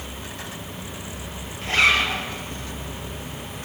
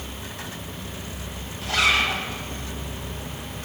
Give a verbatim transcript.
(no speech)